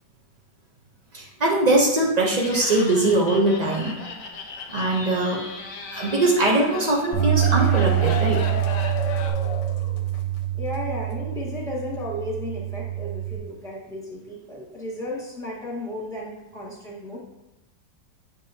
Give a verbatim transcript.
I think there's the pressure to stay busy all the time, and uh, because idleness often feels unproductive, right? Yeah, yeah. I mean, busy doesn't always mean effective if you look at busy people. Results matter more than constant mood.